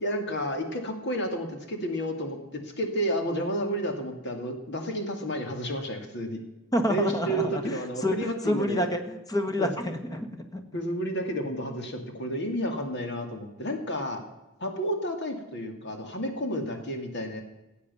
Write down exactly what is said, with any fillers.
いや、なんか、一回かっこいいなと思ってつけてみようと思ってつけて、あ、もう邪魔だ無理だと思って、あの、打席に立つ前に外しましたよ、普通に。練習の時のあの、フリーバッティングで、素振りだけ、素振りだけ。素振りだけで本当外しちゃって、これで意味わかんないなと思って、なんか、サポータータイプというか、あの、はめ込むだけみたいな